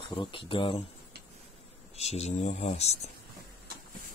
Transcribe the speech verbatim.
خوراک گرم شیرینی ها هست.